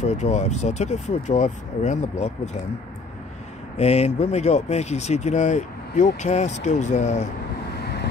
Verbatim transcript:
for a drive. So I took it for a drive around the block with him, and when we got back he said, you know, your car skills are